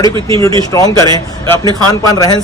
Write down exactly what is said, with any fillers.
को इतनी immunity strong करें, अपने खान पान रहन